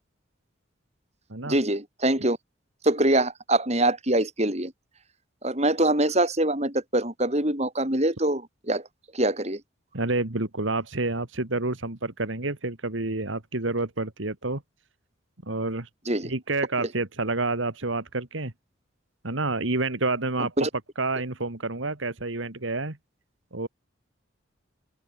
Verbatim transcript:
है ना। जी जी, thank you. शुक्रिया, आपने याद किया इसके लिए। और मैं तो हमेशा सेवा में तत्पर हूँ, कभी भी मौका मिले तो याद किया करिए। अरे बिल्कुल, आपसे आपसे जरूर संपर्क करेंगे फिर कभी आपकी जरूरत पड़ती है तो। और जी जी। ठीक है, ओके। काफी अच्छा लगा आज आपसे बात करके, है ना। इवेंट के बारे में मैं आपको मुझे पक्का इन्फॉर्म करूंगा कैसा इवेंट गया है।